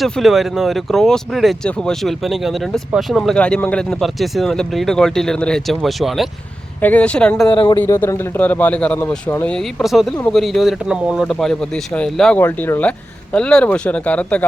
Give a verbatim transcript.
H എഫിൽ വരുന്ന ഒരു ക്രോസ് ബ്രീഡ് എച്ച് എഫ് പശു വിൽപ്പനയ്ക്ക് വന്നിട്ടുണ്ട്. പശു നമ്മൾ കാര്യമംഗലത്തിൽ നിന്ന് പർച്ചേസ് ചെയ്ത നല്ല ബ്രീഡ് ക്വാളിറ്റിയിൽ വരുന്നൊരു എച്ച് എഫ് പശുവാണ്. ഏകദേശം രണ്ട് നേരം കൂടി ഇരുപത്തിരണ്ട് ലിറ്റർ വരെ പാല് കറന്ന പശുവാണ്. ഈ പ്രസവത്തിൽ നമുക്കൊരു ഇരുപത് ലിറ്ററിൻ്റെ മുകളിലോട്ട് പാല് പ്രതീക്ഷിക്കണം. എല്ലാ ക്വാളിറ്റിയിലുള്ള നല്ലൊരു പശുവാണ്. കറുത്ത